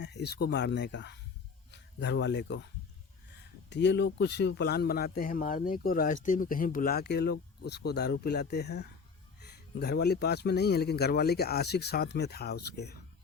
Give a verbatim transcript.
इसको मारने का, घर वाले को। तो ये लोग कुछ प्लान बनाते हैं मारने को, रास्ते में कहीं बुला के लोग उसको दारू पिलाते हैं। घर वाले पास में नहीं है, लेकिन घर वाले के आशिक साथ में था उसके।